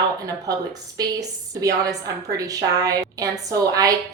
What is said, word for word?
out in a public space. To be honest, I'm pretty shy. And so I